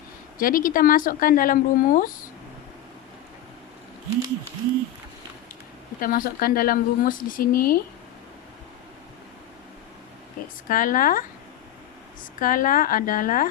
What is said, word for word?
Jadi kita masukkan dalam rumus. Kita masukkan dalam rumus di sini. Oke, skala skala adalah